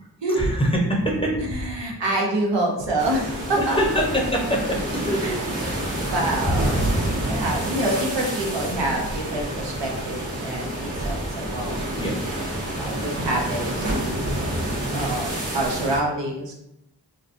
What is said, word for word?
I do hope so. Wow. Yeah, you know, different people have different perspectives and results about Yeah. uh, good habits, uh, our surroundings,